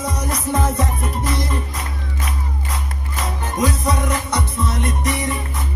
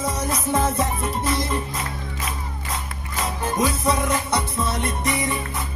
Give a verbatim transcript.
نسمع زعف كبير ونفرق أطفال الدير.